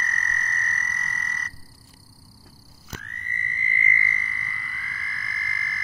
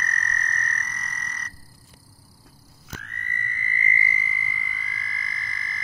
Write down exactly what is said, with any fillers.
(no speech)